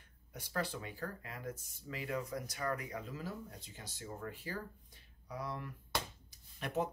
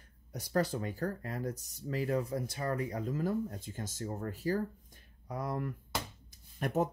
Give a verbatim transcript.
espresso maker, and it's made of entirely aluminum, as you can see over here. Um, I bought